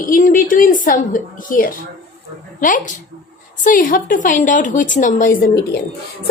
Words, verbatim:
in between some here, right? So you have to find out which number is the median. So